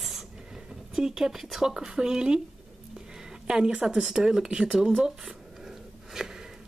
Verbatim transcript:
die ik heb getrokken voor jullie. En hier staat dus duidelijk geduld op.